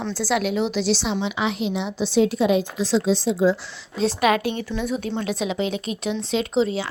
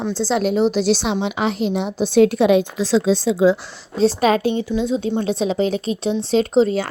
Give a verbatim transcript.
आमचं चाललेलं होतं जे सामान आहे ना तर सेट करायचं होतं सगळं सगळं म्हणजे स्टार्टिंग इथूनच होती. म्हटलं चला पहिलं किचन सेट करूया